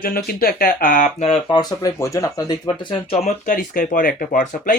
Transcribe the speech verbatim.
জন্য কিন্তু একটা আপনার পাওয়ার সাপ্লাই প্রয়োজন। আপনারা দেখতে পাচ্ছেন চমৎকার স্কাই পাওয়ার একটা পাওয়ার সাপ্লাই।